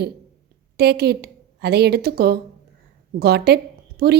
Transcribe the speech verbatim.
Take it, அதை எடுத்துக்கோ. Got it? Puri